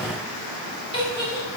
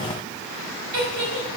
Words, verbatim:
(no speech)